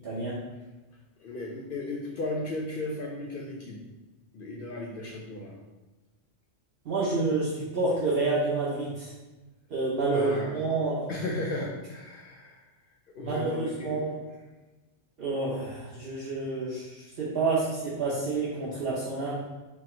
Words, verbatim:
Italien? Mais, et- et toi, tu es, tu es fan de quelle équipe de, de la Ligue des Champions là? Moi, je supporte le Real de Madrid. Euh, Ah, malheureusement, ouais, ok. malheureusement, euh, je, je, je sais pas ce qui s'est passé contre l'Arsenal.